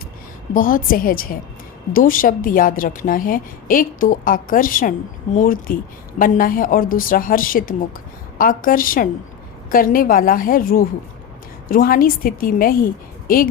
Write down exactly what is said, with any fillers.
बहुत सहज है। दो शब्द याद रखना है, एक तो आकर्षण मूर्ति बनना है और दूसरा हर्षित मुख। आकर्षण करने वाला है रूह, रूहानी स्थिति में ही एक